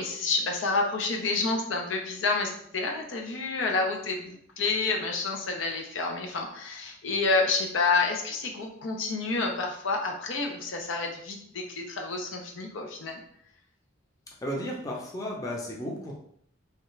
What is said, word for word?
Et c je sais pas, ça rapprochait des gens, c'était un peu bizarre, mais c'était: «Ah tu as vu, heu, la route est bouclée, machin, celle-là elle est fermée», enfin et heu, je sais pas, est-ce que ces groupes continuent, heu, parfois après ou ça s'arrête vite dès que les travaux sont finis quoi, au final? À vrai dire, parfois, bah, ces groupes